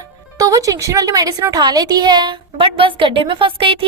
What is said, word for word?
तो वो चिंगशन वाली मेडिसिन उठा लेती है, बट बस गड्ढे में फंस गई थी।